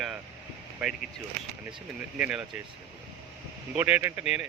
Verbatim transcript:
బయటికి ఇచ్చి వచ్చు అనేసి నేను ఎలా చేస్తున్నాను. ఇంకోటి ఏంటంటే నేనే